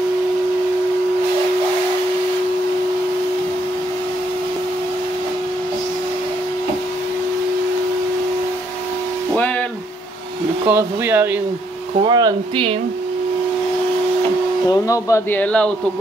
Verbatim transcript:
Well, because we are in quarantine, so nobody allowed to go